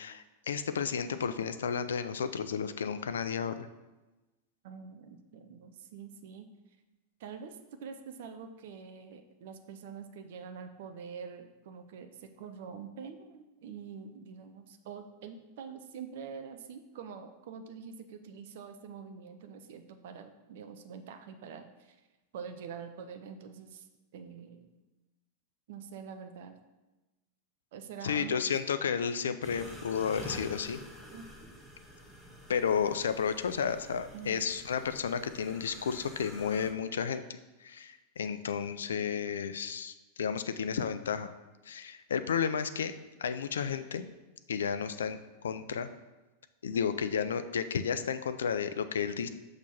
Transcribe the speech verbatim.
Este presidente por fin está hablando de nosotros, de los que nunca nadie habla. Ah, entiendo. Sí, sí. Tal vez tú crees que es algo que las personas que llegan al poder como que se corrompen y digamos, o él tal vez siempre era así, como, como tú dijiste que utilizó este movimiento, ¿no es cierto?, para, digamos, su ventaja y para poder llegar al poder. Entonces, eh, no sé, la verdad, será Sí, yo siento ambos. que él siempre pudo haber sido así, pero se aprovechó, o sea, o sea, es una persona que tiene un discurso que mueve mucha gente, entonces, digamos que tiene esa ventaja. El problema es que hay mucha gente que ya no está en contra, digo que ya no, ya que ya está en contra de lo que él dice.